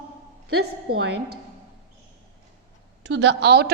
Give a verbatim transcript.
this point to the outer